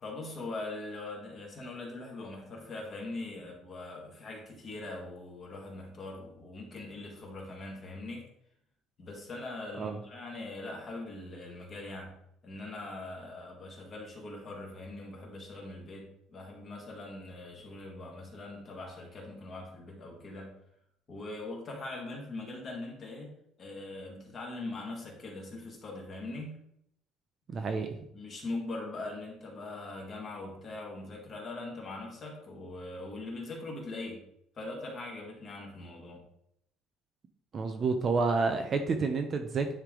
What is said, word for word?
فبص هو ال- سنة أولى دي الواحد بيبقى محتار فيها فاهمني، وفي حاجات كتيرة والواحد محتار وممكن قلة خبرة كمان فاهمني. بس أنا الموضوع اه. يعني لا حابب ال- المجال يعني إن أنا أبقى شغال شغل حر فاهمني، وبحب أشتغل من البيت. بحب مثلا شغل يبقى مثلا تبع شركات ممكن أقعد في البيت أو كده. و- وأكتر حاجة عجباني في المجال ده إن أنت إيه آه، بتتعلم مع نفسك كده سيلف ستادي فاهمني. ده حقيقي. مش مجبر بقى ان انت بقى جامعة وبتاع ومذاكرة، لا لا انت مع نفسك و... واللي بتذاكره بتلاقيه، فده اكتر حاجة عجبتني يعني في الموضوع. مظبوط. هو حتة إن أنت تذاكر